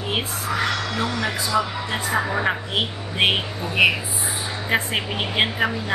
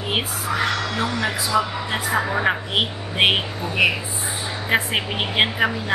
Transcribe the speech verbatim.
is nung nag-swab test ako ng eight day course. Kasi binigyan kami